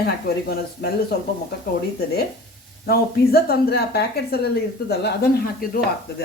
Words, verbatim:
ಹಾಕುವರೆಗೆ ಒಂದು ಸ್ಮೆಲ್ ಸ್ವಲ್ಪ ಮುಖಕ್ಕೆ ಹೊಡೀತದೆ. ನಾವು ಪಿಜ್ಜಾ ತಂದರೆ ಆ ಪ್ಯಾಕೆಟ್ಸಲ್ಲೆಲ್ಲ ಇರ್ತದಲ್ಲ ಅದನ್ನು ಹಾಕಿದ್ರೂ ಆಗ್ತದೆ.